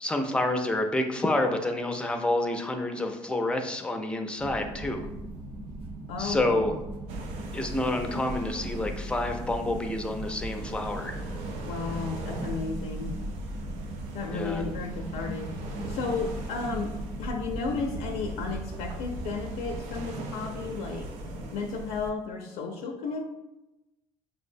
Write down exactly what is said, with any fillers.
sunflowers, they're a big flower, but then they also have all these hundreds of florets on the inside too. Oh. So it's not uncommon to see like five bumblebees on the same flower. Wow, that's amazing. That really yeah. is very cathartic. So, um, have you noticed any unexpected benefits from this hobby, like mental health or social connect